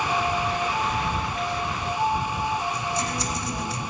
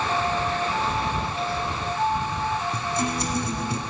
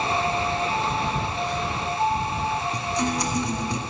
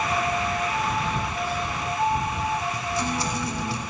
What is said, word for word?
(no speech)